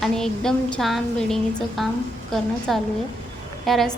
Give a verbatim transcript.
आणि एकदम छान बिल्डिंगचं काम करणं चालू आहे. या रस्त्या